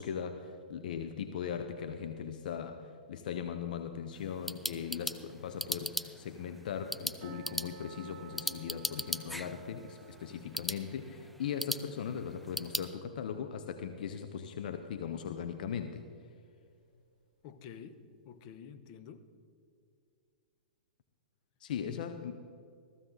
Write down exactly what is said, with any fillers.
búsqueda, eh, el tipo de arte que a la gente le está, le está llamando más la atención, eh, las, vas a poder segmentar un público muy preciso con sensibilidad, por ejemplo, al arte específicamente, y a estas personas les vas a poder mostrar tu catálogo hasta que empieces a posicionarte, digamos, orgánicamente. Ok, ok, entiendo. Sí, esa